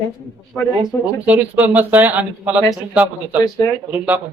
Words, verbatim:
home service पण मस्त आहे आणि तुम्हाला रूम दाखवतो रूम दाखवतो